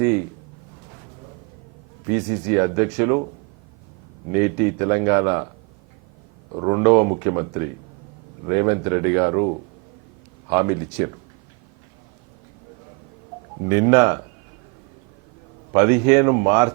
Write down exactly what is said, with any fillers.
PCC అధ్యక్షులు నేటి తెలంగాణ రెండవ ముఖ్యమంత్రి రేవంత్ రెడ్డి గారు హామీలు ఇచ్చారు. నిన్న పదిహేను మార్చి